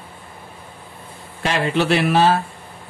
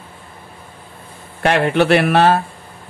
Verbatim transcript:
काय भेटलं तर यांना?